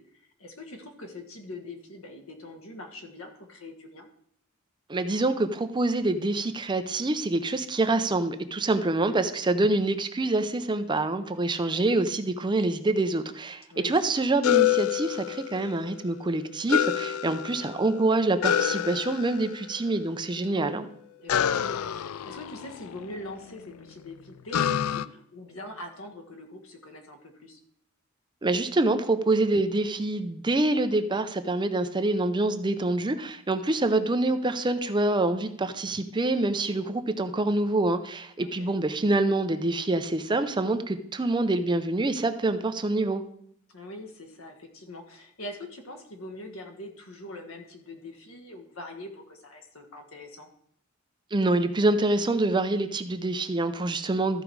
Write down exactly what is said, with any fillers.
Est-ce que tu trouves que ce type de défi, bah, il est détendu, marche bien pour créer du lien? Bah, disons que proposer des défis créatifs, c'est quelque chose qui rassemble, et tout simplement parce que ça donne une excuse assez sympa hein, pour échanger et aussi découvrir les idées des autres. Et tu Oui. vois, ce genre d'initiative, ça crée quand même un rythme collectif, et en plus, ça encourage la participation, même des plus timides, donc c'est génial, hein. Effectivement. Est-ce que tu sais s'il vaut mieux lancer ces petits défis dès le début ou bien attendre que le groupe se connaisse un peu plus? Mais justement, proposer des défis dès le départ, ça permet d'installer une ambiance détendue. Et en plus, ça va donner aux personnes, tu vois, envie de participer, même si le groupe est encore nouveau, hein. Et puis Ok. bon, ben, finalement, des défis assez simples, ça montre que tout le monde est le bienvenu et ça, peu importe son niveau. Oui, c'est ça, effectivement. Et est-ce que tu penses qu'il vaut mieux garder toujours le même type de défi ou varier pour que ça reste intéressant? Non, il est plus intéressant de varier les types de défis hein, pour justement